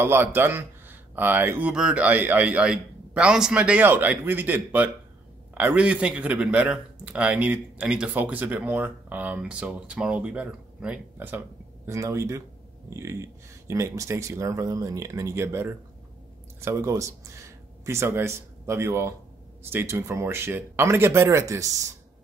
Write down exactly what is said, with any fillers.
a lot done. I Ubered, I, I, I balanced my day out, I really did, but I really think it could have been better. I need, I need to focus a bit more, um, so tomorrow will be better, right? That's how, isn't that what you do? You, you make mistakes, you learn from them, and, you, and then you get better. That's how it goes. Peace out, guys. Love you all. Stay tuned for more shit. I'm gonna get better at this.